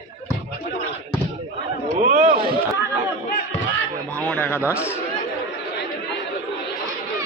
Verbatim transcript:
ভাঙড় একাদশ।